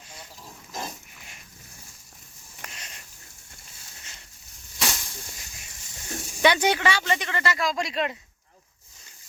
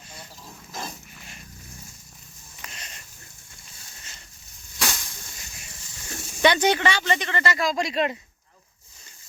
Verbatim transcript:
त्यांच्या इकडं आपलं तिकडं टाकावं पलीकड.